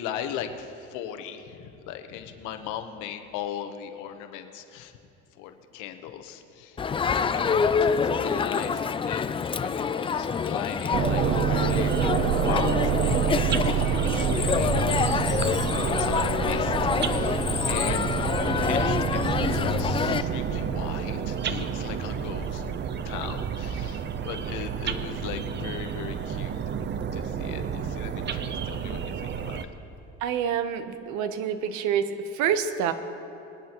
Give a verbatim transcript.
like like forty. Like, and sh- my mom made all of the ornaments for the candles. It was really nice. And then some lighting, like the some mist, and yes, everything was extremely white. It's like a ghost town, but it, it was like very very cute to see it. You see the pictures. Tell me what you think about it. I am watching the pictures. First up,